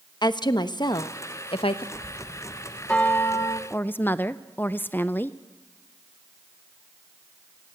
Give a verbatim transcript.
As to myself, if I... Th- or his mother, or his family.